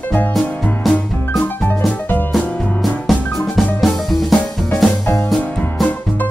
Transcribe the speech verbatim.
(no speech)